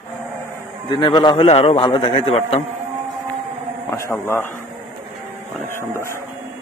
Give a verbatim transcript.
দিনের বেলা হলে আরো ভালো দেখাইতে পারতাম। মাশাআল্লাহ, অনেক সুন্দর।